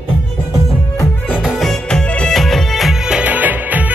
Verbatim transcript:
(no speech)